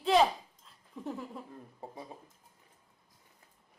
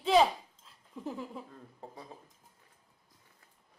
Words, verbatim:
Bitti. Hı, kopma kopma.